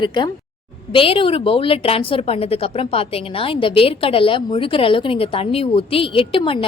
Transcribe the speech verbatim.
இருக்கேன். வேற ஒரு பவுலில் டிரான்ஸ்ஃபர் பண்ணதுக்கு அப்புறம் பார்த்தீங்கன்னா இந்த வேர்க்கடலை முழுகிற அளவுக்கு நீங்கள் தண்ணி ஊற்றி எட்டு மணி